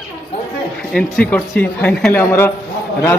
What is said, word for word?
entry करछि finally हमर